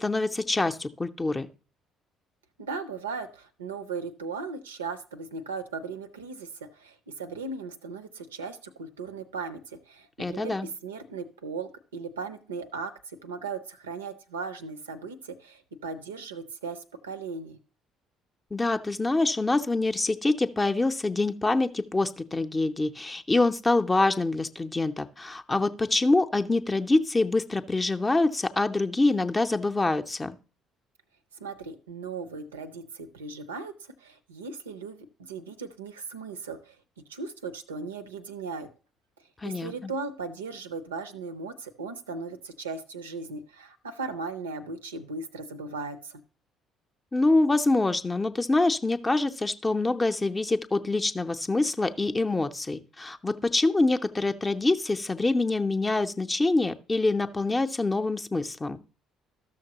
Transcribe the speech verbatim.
становятся частью культуры? Да, бывают. Новые ритуалы часто возникают во время кризиса и со временем становятся частью культурной памяти. Это Например, да. бессмертный полк или памятные акции помогают сохранять важные события и поддерживать связь поколений. Да, ты знаешь, у нас в университете появился День памяти после трагедии, и он стал важным для студентов. А вот почему одни традиции быстро приживаются, а другие иногда забываются? Смотри, новые традиции приживаются, если люди видят в них смысл и чувствуют, что они объединяют. Если Понятно. ритуал поддерживает важные эмоции, он становится частью жизни, а формальные обычаи быстро забываются. Ну, возможно, но ты знаешь, мне кажется, что многое зависит от личного смысла и эмоций. Вот почему некоторые традиции со временем меняют значение или наполняются новым смыслом?